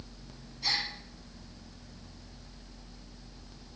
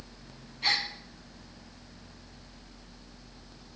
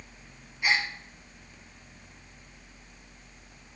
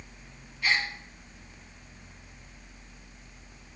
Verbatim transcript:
(no speech)